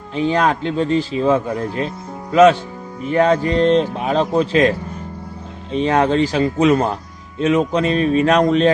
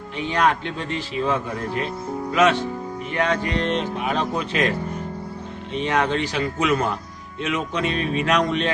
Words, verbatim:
અહીંયા આટલી બધી સેવા કરે છે. પ્લસ બીજા જે બાળકો છે અહીંયા આગળ સંકુલમાં એ લોકોને એવી વિનામૂલ્યે